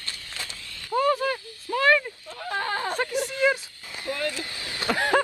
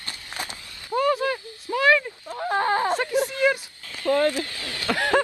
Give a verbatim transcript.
Pose, smile, sucky sears.